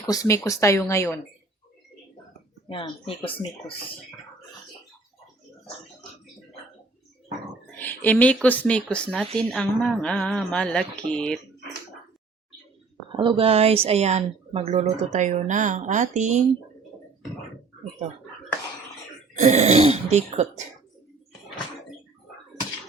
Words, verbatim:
Mikos-mikos tayo ngayon. Yan, mikos-mikos. Imikos-mikos natin ang mga malakit. Hello guys, ayan, magluluto tayo ng ating ito. Dikot.